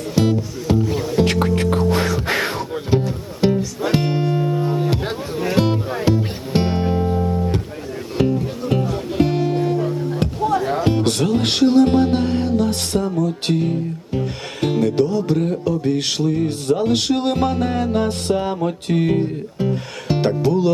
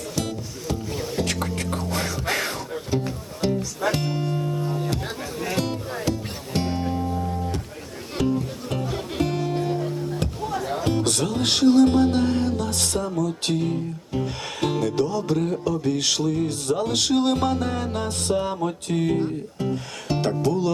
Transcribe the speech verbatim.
Залишили мене на самоті, недобре обійшлись, залишили мене на самоті, так було.